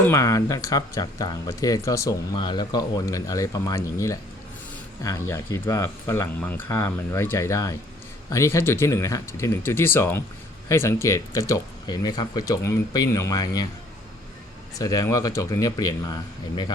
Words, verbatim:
มานะครับจากต่างประเทศก็ส่งมาแล้วก็โอนเงินอะไรประมาณอย่างนี้แหละอ่าอย่าคิดว่าฝรั่งมังค่ามันไว้ใจได้อันนี้แค่จุดที่หนึ่งนะฮะจุดที่หนึ่งจุดที่สองให้สังเกตกระจกเห็นไหมครับกระจกมันปิ้นออกมาอย่างเงี้ยแสดงว่ากระจกตัวนี้เปลี่ยนมาเห็นไหมครับ